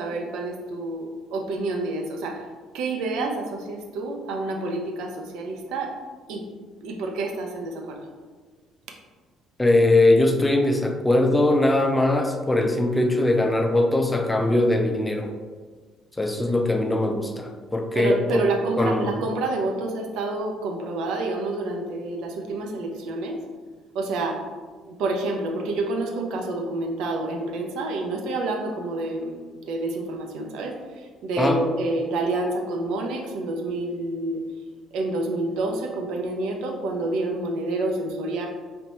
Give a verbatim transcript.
A ver, ¿cuál es tu opinión de eso? O sea, ¿qué ideas asocias tú a una política socialista y, y por qué estás en desacuerdo? Eh, yo estoy en desacuerdo nada más por el simple hecho de ganar votos a cambio de dinero. O sea, eso es lo que a mí no me gusta. Pero, Porque pero la, compra, la con... compra de votos ha estado comprobada, digamos, durante las últimas elecciones. O sea, por ejemplo, porque yo conozco un caso documentado en prensa y no estoy hablando como de, de desinformación, ¿sabes? De Ah, eh, la alianza con Monex en dos mil, en dos mil doce con Peña Nieto cuando dieron monederos en Soriano.